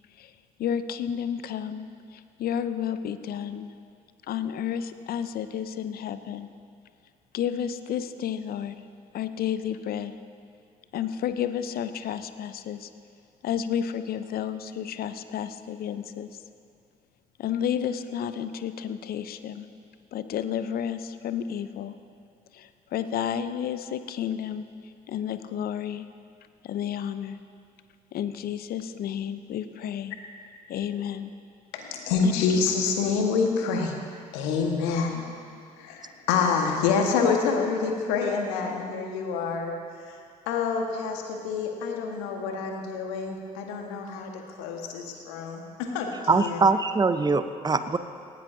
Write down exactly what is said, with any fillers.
Your kingdom come, your will be done, on earth as it is in heaven. Give us this day, Lord, our daily bread, and forgive us our trespasses, as we forgive those who trespass against us. And lead us not into temptation, but deliver us from evil. For thine is the kingdom, and the glory, and the honor. In Jesus' name we pray. Amen. In Jesus' name we pray. Amen. Ah, yes, I was already praying that. Here you are. Oh, Pastor B, I don't know what I'm doing. I don't know how to close this room. I'll, I'll tell you. Uh,